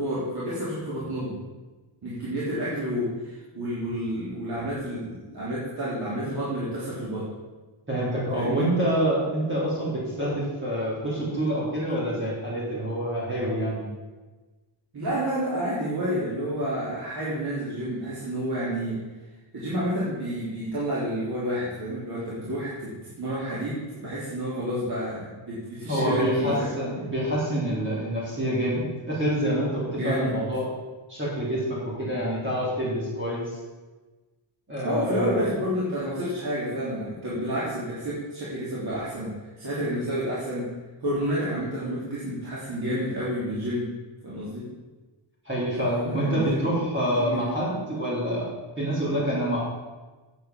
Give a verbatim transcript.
هو فبيحسب عشان في بطنهم من كميات الاكل و- وال- وال- والعمليات العمليات بتاع العمليات الهضم اللي بتحصل في البطن. فهمتك. اه، فاهمني؟ وانت انت اصلا بتستهدف آه، تخش بطولة او كده، ولا زي الحالات اللي هو هاوي يعني؟ لا لا لا، عادي هوايه، اللي هو حابب ان انزل جيم، بحس ان هو يعني الجيم عامه بي بيطلع اللي جوه الواحد، فاهم؟ اللي هو انت بتروح تت- تتمرن حديد، بحس ان هو خلاص بقى بت- بتفيد هو الشرير اللي جواك. بيحسن بيحسن ال- النفسية جامد، غير زي ما انت قلت فعلا جامد. موضوع شكل جسمك وكده، يعني تعرف تلبس كويس. اه، في الاول آه، والاخر برضه انت ما خسرتش حاجه، فاهم؟ انا انت بالعكس، انت كسبت شكل جسمك بقى احسن، صحتك النفسيه بقت احسن، هرموناتك عامه، هرمونات الجسم بتتحسن جامد قوي بالجيم، فاهم قصدي؟ حقيقي فعلا. وانت فالموضوع بتروح آه، مع مفيد. حد، ولا في ناس يقول لك انا مع